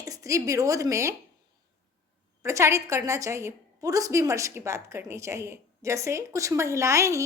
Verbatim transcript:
स्त्री विरोध में प्रचारित करना चाहिए, पुरुष विमर्श की बात करनी चाहिए। जैसे कुछ महिलाएं ही